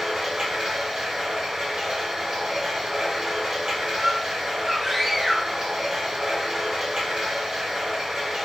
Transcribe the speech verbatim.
(no speech)